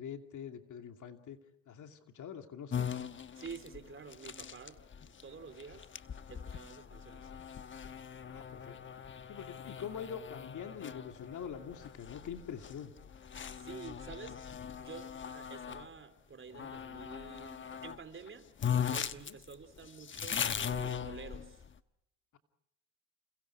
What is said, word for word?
Vete, de Pedro Infante, ¿las has escuchado? ¿Las conoces? Sí, sí, sí, claro. Mi papá todos los días escuchaba esas canciones. Ah, perfecto. Sí, porque y cómo ha ido cambiando y evolucionado la música, ¿no? Qué impresión. Sí, ¿sabes? Yo estaba por ahí de en pandemia, me empezó a gustar mucho los boleros.